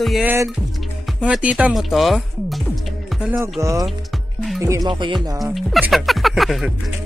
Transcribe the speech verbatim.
Yan. Mga tita mo to? Talaga? Hingi mo ako yun, ha?